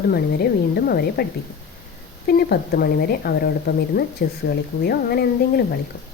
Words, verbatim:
പത്ത് മണിവരെ വീണ്ടും അവരെ പഠിപ്പിക്കും. പിന്നെ പത്ത് മണിവരെ അവരോടൊപ്പം ഇരുന്ന് ചെസ്സ് കളിക്കുകയോ അങ്ങനെ എന്തെങ്കിലും കളിക്കും.